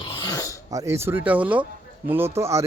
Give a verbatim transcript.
আর এই ছুরিটা হলো মূলত আর